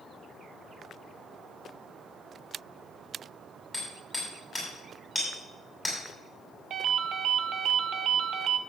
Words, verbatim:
(no speech)